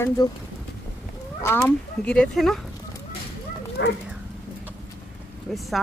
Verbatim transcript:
जो आम गिरे थे ना वे